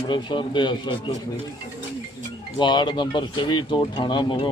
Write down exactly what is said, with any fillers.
ਅੰਮ੍ਰਿਤਸਰ ਦੇ S H O ward number ਚੌਵੀ ਤੋਂ ਥਾਣਾ